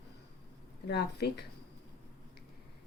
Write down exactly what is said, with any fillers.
Rafik